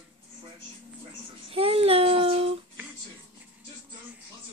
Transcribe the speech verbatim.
Hello.